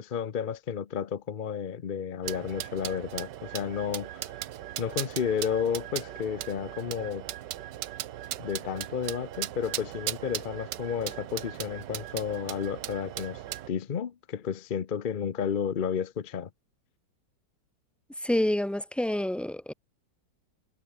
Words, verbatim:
son temas que no trato como de, de hablar mucho, la verdad. O sea, no, no considero pues que sea como de tanto debate, pero pues sí me interesa más como esa posición en cuanto a lo- al agnosticismo, que pues siento que nunca lo, lo había escuchado. Sí, digamos que